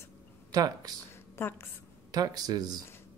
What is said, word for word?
Tax. Tax. Taxes.